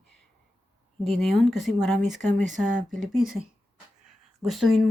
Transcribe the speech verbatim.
Hindi na yun kasi marami scammer sa Philippines eh. Gustuhin mo